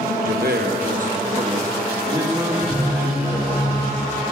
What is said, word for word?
You're there.